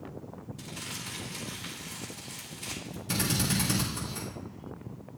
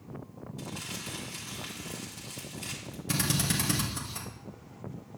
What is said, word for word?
(no speech)